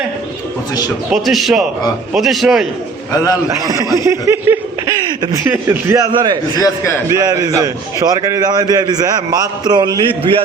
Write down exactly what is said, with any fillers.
পঁচিশশো পঁচিশশো পঁচিশশোই দুই হাজারে দিয়ে দিছে সরকারি দামে দিয়ে দিছে হ্যাঁ মাত্র অনলি দুই